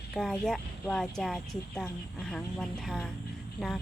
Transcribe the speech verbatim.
กายะวาจาจิตตังอหังวันทานา